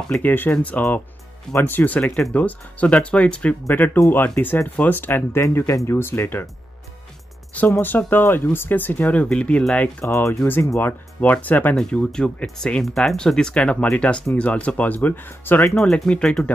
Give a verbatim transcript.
applications uh, once you selected those. So that's why it's better to uh, decide first and then you can use later. So most of the use case scenario will be like uh, using what WhatsApp and the YouTube at the same time. So this kind of multitasking is also possible. So right now let me try to